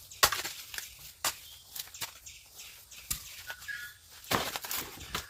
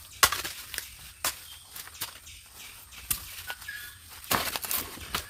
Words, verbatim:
(no speech)